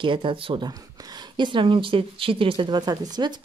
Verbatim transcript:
отсюда. И сравним четыреста двадцатый цвет